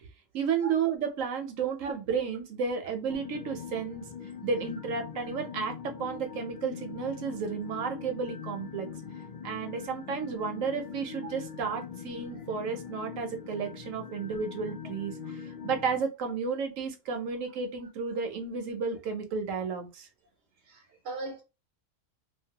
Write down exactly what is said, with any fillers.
Even though the plants don't have brains, their ability to sense, then interrupt, and even act upon the chemical signals is remarkably complex. And I sometimes wonder if we should just start seeing forests not as a collection of individual trees, but as a communities communicating through the invisible chemical dialogues. Uh,